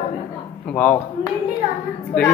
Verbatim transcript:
Wow.